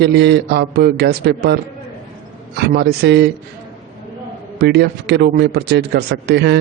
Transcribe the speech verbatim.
के लिए आप गैस पेपर हमारे से पीडीएफ के रूप में परचेज कर सकते हैं।